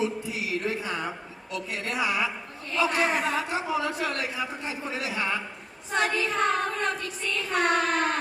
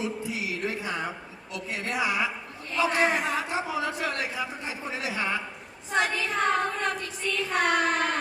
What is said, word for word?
ทุกทีด้วยครับโอเคไหมฮะโอเคฮะถ้าพร้อมแล้วเชิญเลยครับทักทายทุกคนได้เลยฮะสวัสดีค่ะพี่น้องพิกซี่ค่ะ